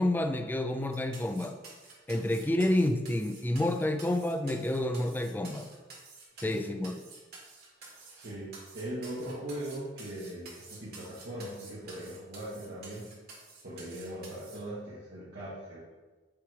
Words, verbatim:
Kombat me quedo con Mortal Kombat. Entre Killer Instinct y Mortal Kombat me quedo con Mortal Kombat. Sí, sí, bueno. Sí, es otro juego que es tipo plataforma, así que podría jugarse también, porque hay otras personas que es el Cuphead.